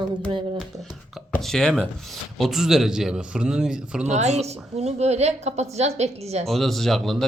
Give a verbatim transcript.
Şeye mi? otuz dereceye mi? Fırının fırının Hayır, otuz... bunu böyle kapatacağız, bekleyeceğiz. Oda sıcaklığında